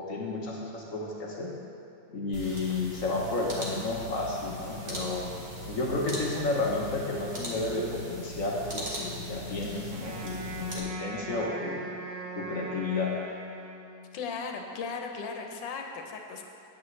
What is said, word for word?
o tiene muchas otras cosas que hacer y se va por el camino fácil, ¿no? Pero yo creo que sí es una herramienta que no debe de potenciar lo que ya tienes, ¿no? Tu inteligencia o tu, tu creatividad. Claro, claro, claro, exacto, exacto.